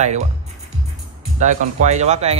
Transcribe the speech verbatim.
đây đúng không ạ. Đây còn quay cho bác các anh